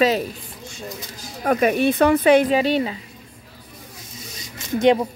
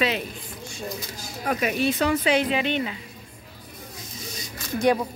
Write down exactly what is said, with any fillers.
Seis. Ok, y son seis de harina. Llevo